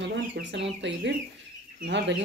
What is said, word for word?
كل سنه وانتم طيبين. النهارده